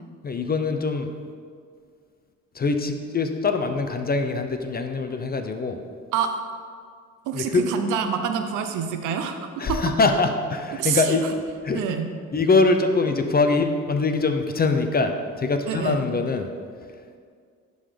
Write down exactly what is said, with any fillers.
그러니까 이거는 좀 저희 집에서 따로 만든 간장이긴 한데 좀 양념을 좀 해가지고. 아 혹시 그, 그 간장 맛간장 구할 수 있을까요? 그러니까 이, 네. 이거를 조금 이제 구하기 만들기 좀 귀찮으니까 제가 추천하는 네. 거는